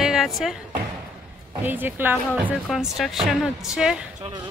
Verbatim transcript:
হয়ে গেছে। এই যে ক্লাব হাউসের কনস্ট্রাকশন হচ্ছে।